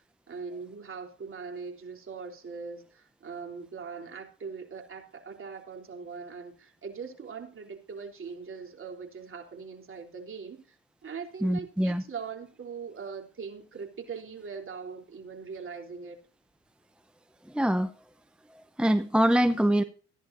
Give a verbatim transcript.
and you have to manage resources, um, plan active uh, act, attack on someone, and adjust to unpredictable changes uh, which is happening inside the game. And I think Mm, like yeah. kids learn to uh, think critically without even realizing it. Yeah. And online community.